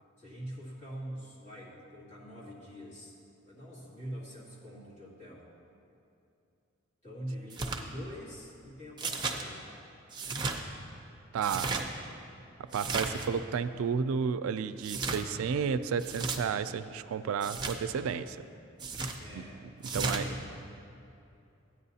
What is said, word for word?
Se a gente for ficar uns, vai, colocar nove dias, vai dar uns mil e novecentos contos de hotel. Então divide em dois e tem a passagem. Tá. A passagem você falou que tá em torno ali de seiscentos, setecentos reais se a gente comprar com antecedência. É. Então aí.